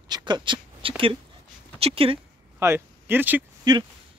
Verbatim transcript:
Çık çık çık geri. Çık geri. Hayır. Geri çık. Yürü.